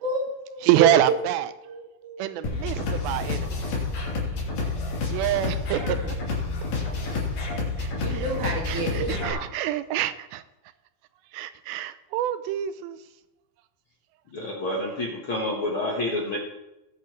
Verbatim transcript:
He had our back in the midst of our enemies. Yeah. You knew how to get it. Oh, Jesus. Yeah, why them people come up with our haters,